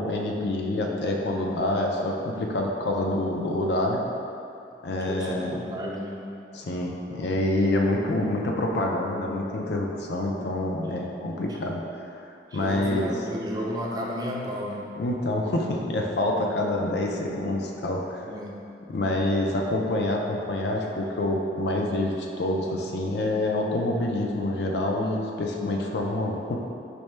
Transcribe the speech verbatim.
N B A até quando dá, é só complicado por causa do, do horário. Começar muito tarde, né? Sim, e aí é muito, muita propaganda, muita interrupção, então é complicado. Geralmente Mas o jogo não acaba nem a pau, né? então, é falta a cada dez segundos e tal. É. Mas acompanhar, acompanhar, tipo, o que eu mais vejo de todos, assim, é automobilismo no geral e especialmente Fórmula um.